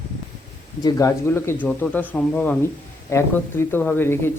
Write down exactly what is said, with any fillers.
যে গাছগুলোকে যতটা সম্ভব আমি একত্রিতভাবে রেখেছি